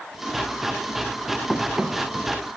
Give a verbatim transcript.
(no speech)